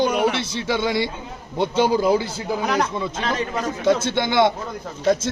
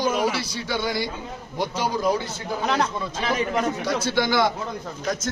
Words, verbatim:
rowdy షీటర్లని మొత్తం rowdy షీటర్లను వేసుకొని వచ్చి ఖచ్చితంగా ఖచ్చితంగా